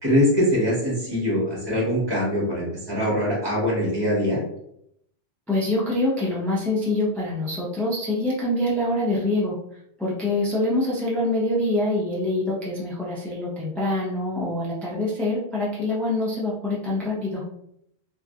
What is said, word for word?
¿Crees que sería sencillo hacer algún cambio para empezar a ahorrar agua en el día a día? Pues yo creo que lo más sencillo para nosotros sería cambiar la hora de riego, porque solemos hacerlo al mediodía y he leído que es mejor hacerlo temprano o al atardecer para que el agua no se evapore tan rápido.